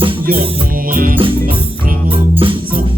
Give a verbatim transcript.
ยอดมะพร้าว